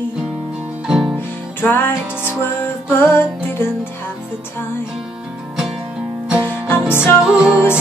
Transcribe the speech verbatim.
Tried to swerve but didn't have the time. I'm so